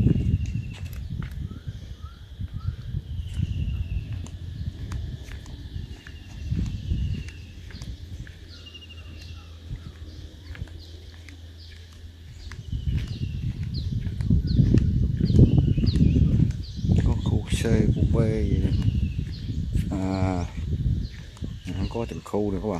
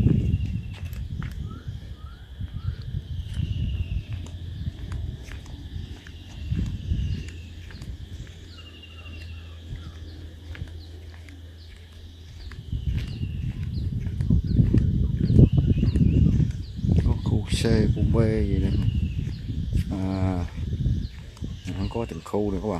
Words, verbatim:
C vùng B vậy nè, à, không có từng khu này các bạn.